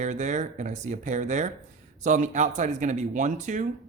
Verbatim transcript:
pair there, and I see a pair there. So on the outside is going to be one, two,